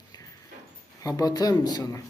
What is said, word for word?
Ha batayım mı sana?